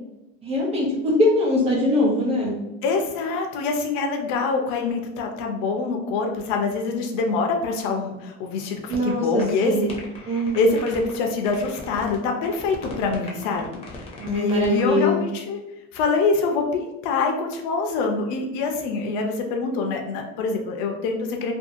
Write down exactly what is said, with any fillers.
Realmente, por que não usar de novo, né? Exato, e assim, é legal, o caimento tá tá bom no corpo, sabe, às vezes a gente demora pra achar um o vestido que fique Nossa, bom e esse sim. esse, por Uhum. exemplo, tinha sido ajustado, tá perfeito pra mim, sabe. Ai, E eu maravilha. realmente falei isso: "Eu vou pintar e continuar usando". E e assim, e aí você perguntou, né, na por exemplo, eu tendo